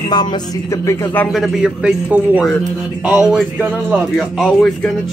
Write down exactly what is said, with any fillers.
Mamacita, because I'm going to be your faithful warrior. Always going to love you. Always going to